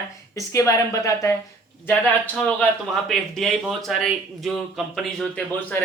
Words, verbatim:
इसके बारे में बताता है। ज़्यादा अच्छा होगा तो वहाँ पे एफ डी आई बहुत सारे जो कंपनीज होते हैं, बहुत सारे